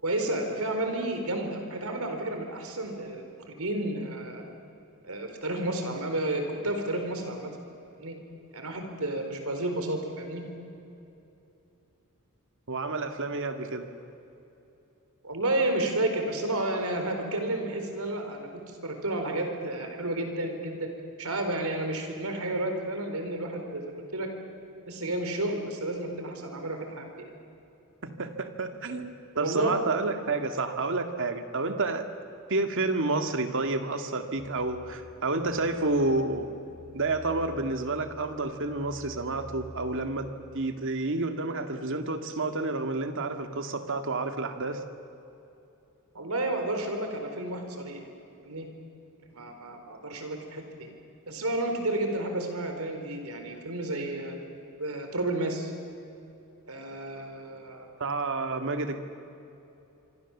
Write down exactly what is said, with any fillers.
كويسه، فيها عمل جامده، هيتعمل على فكره من احسن المخرجين في تاريخ مصر، عم كتاب في تاريخ مصر عامه، فاهمني؟ يعني واحد مش بهذه البساطه، فاهمني؟ هو عمل افلام ايه قبل كده؟ والله مش فاكر، بس انا انا أنا بتكلم بحيث ان انا لا انا كنت اتفرجت له على حاجات حلوه جدا جدا. مش عارف يعني، انا مش في دماغي حاجه دلوقتي فعلا، لان الواحد زي ما قلت لك لسه جاي من الشغل، بس لازم تبحث عن عمل واحد حابب يعني. طب سمعت، والله. اقول لك حاجه، صح اقول لك حاجه، طب انت في فيلم مصري طيب اثر فيك، او او انت شايفه ده يعتبر بالنسبه لك افضل فيلم مصري سمعته، او لما ت- ت- يجي قدامك على التلفزيون تقعد تسمعه تاني رغم ان انت عارف القصه بتاعته وعارف الاحداث؟ والله ما اقدرش اقول لك على فيلم واحد صريح، فاهمني؟ ما ما ما اقدرش اقول لك في الحته دي، بس في افلام كتيره جدا احب اسمعها تاني جديد، يعني فيلم زي آه، تراب الماس. آه، بتاع ماجد